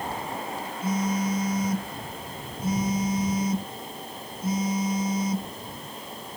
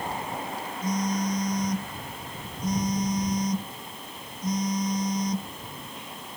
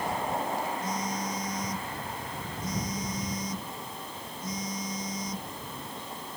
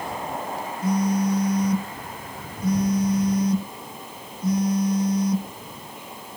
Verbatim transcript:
(no speech)